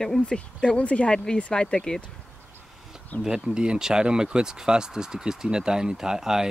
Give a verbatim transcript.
der, Unsich der Unsicherheit, wie es weitergeht. Und wir hätten die Entscheidung mal kurz gefasst, dass die Christina da in Italien